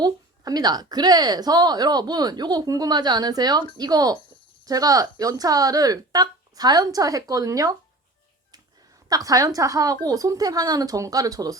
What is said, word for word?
합니다. 그래서 여러분 요거 궁금하지 않으세요? 이거 제가 연차를 딱 사 연차 했거든요. 딱 사 연차 하고 손템 하나는 정가를 쳐줬어요.